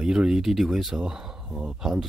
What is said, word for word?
일월 일일이고 해서 어, 바람도